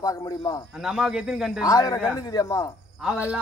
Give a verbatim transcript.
பார்க்க முடியுமா? அந்த அம்மாவுக்கு எத்தனை கண்டு? ஆயிரம் கண்டு இருக்குதியம்மா. அவெல்லாம்